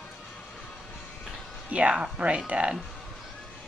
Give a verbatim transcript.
Yeah, right, Dad.